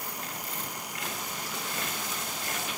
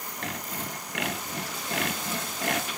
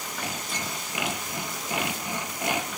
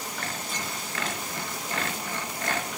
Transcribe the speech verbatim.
(no speech)